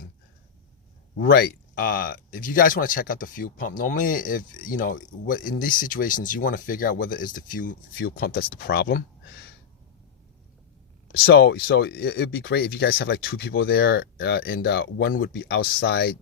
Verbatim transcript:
Right. Uh, if you guys want to check out the fuel pump, normally if, you know, what in these situations, you want to figure out whether it's the fuel, fuel pump that's the problem. So, so it, it'd be great if you guys have like two people there, uh, and uh, one would be outside